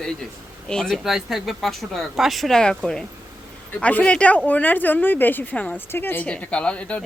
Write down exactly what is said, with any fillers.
এই যে only price থাকবে পাঁচশো টাকা করে পাঁচশো টাকা করে। আসলে এটা ওনার জন্যই বেশি ফেমাস, ঠিক আছে? এই যে একটা কালার, এটা